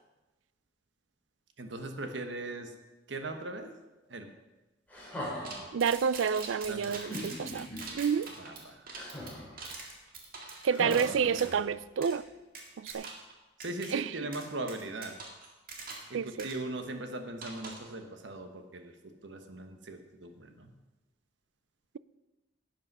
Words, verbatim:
Entonces prefieres, ¿qué era otra vez? El... Dar consejos a mi yo del pasado. Uh-huh. Que tal vez sí eso cambie el futuro. No sé. Sí, sí, sí, tiene más probabilidad. Y sí, pues sí. Uno siempre está pensando en las cosas del pasado porque el futuro es una incertidumbre, ¿no?